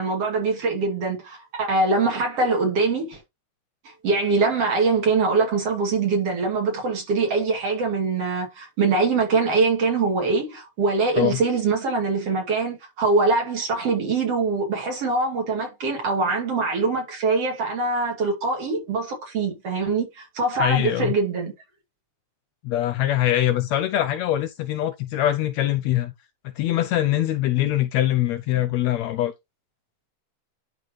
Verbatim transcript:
الموضوع ده بيفرق جدًا آآ لمّا حتى اللي قدّامي يعني لمّا أيًا كان هاقول لك مثال بسيط جدًا، لمّا بادخل أشتري أي حاجة من من أي مكان أيًا كان هو إيه، والاقي آه. الsales مثلًا اللي في المكان هو لأ بيشرح لي بإيده وباحس إن هو متمكن أو عنده معلومة كفاية، فأنا تلقائي باثق فيه فاهمني؟ فهو فعلًا حقيقي بيفرق آه. جدًا. ده حاجة حقيقية، بس هاقول لِك على حاجة، هو لسه في نقط كتير أوي عايزين نتكلم فيها، ما تيجي مثلًا ننزل بالليل ونتكلم فيها كلها مع بعض؟